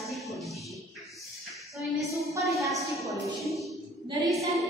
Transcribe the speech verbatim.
elastic condition. So in a super elastic condition, there is an